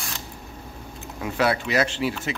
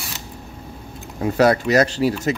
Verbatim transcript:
In fact, we actually need to take